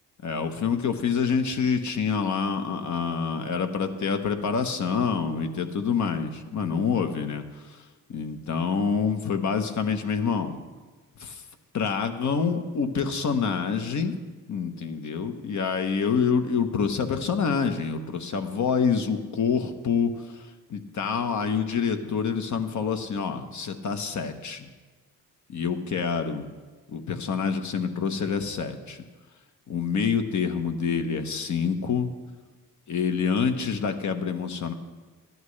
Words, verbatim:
É, o filme que eu fiz a gente tinha lá, a- a- era para ter a preparação e ter tudo mais, mas não houve, né? Então foi basicamente, meu irmão, tragam o personagem, entendeu? E aí eu, eu, eu trouxe a personagem, eu trouxe a voz, o corpo e tal. Aí o diretor ele só me falou assim, ó, você tá sete. E eu quero, o personagem que você me trouxe ele é sete. O meio termo dele é cinco. Ele antes da quebra emocional.